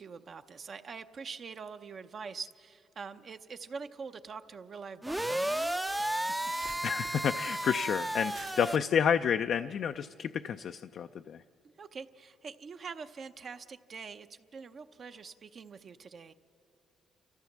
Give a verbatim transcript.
do about this. I, I appreciate all of your advice. Um, it's, it's really cool to talk to a real life For sure. And definitely stay hydrated and, you know, just keep it consistent throughout the day. Okay. Hey, you have a fantastic day. It's been a real pleasure speaking with you today.